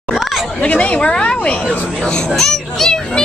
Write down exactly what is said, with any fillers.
What? Look at me, where are we?